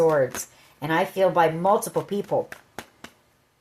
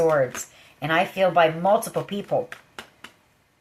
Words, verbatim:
Swords. And I feel by multiple people.